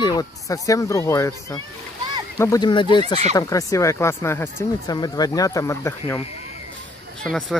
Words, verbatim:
И вот совсем другое все. Мы будем надеяться, что там красивая, классная гостиница. Мы два дня там отдохнем. Что наслаждаемся.